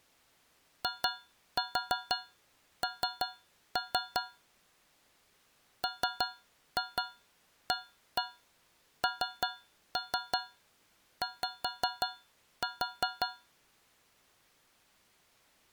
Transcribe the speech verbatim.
(no speech)